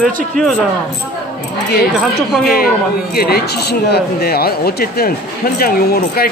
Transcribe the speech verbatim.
레치 기어잖아. 이게 한쪽 방향으로 만든 이게 레치신 것 같은데, 아, 어쨌든 현장 용어로 깔